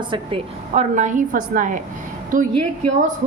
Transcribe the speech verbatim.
सकते और ना ही फंसना है। तो ये क्योस